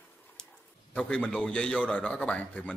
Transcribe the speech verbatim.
Sau khi mình luồn dây vô rồi đó các bạn, thì mình